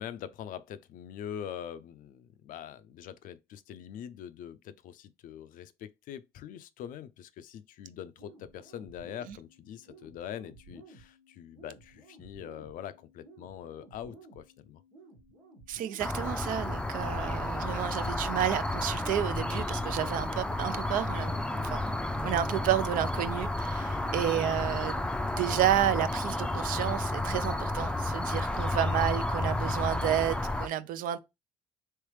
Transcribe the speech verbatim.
Même d'apprendre à peut-être mieux, hem, bah, déjà de connaître plus tes limites, de de peut-être aussi te respecter plus toi-même, parce que si tu donnes trop de ta personne derrière, comme tu dis, ça te draine et tu tu, bah, tu finis, heu, voilà complètement, heu, out quoi, finalement. C'est exactement ça, donc heu, vraiment j'avais du mal à consulter au début parce que j'avais un peu un peu peur, heu, enfin, on a un peu peur de l'inconnu et heu, déjà la prise de conscience est très importante. Se dire qu'on va mal, qu'on a besoin d'aide, qu'on a besoin